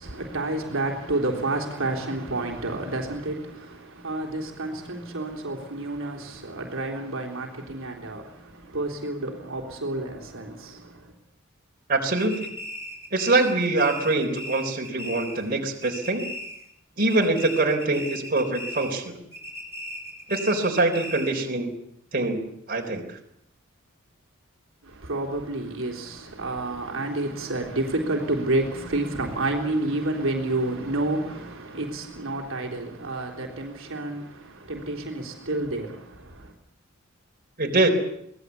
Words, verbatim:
ties back to the fast fashion point, uh, doesn't it? Uh, this constant churns of newness uh, driven by marketing and uh, perceived obsolescence. Absolutely. It's like we are trained to constantly want the next best thing, even if the current thing is perfect functional. It's the societal conditioning thing, I think. Probably is, uh, and it's uh, difficult to break free from. I mean, even when you know it's not ideal, uh, the temptation temptation is still there. It did.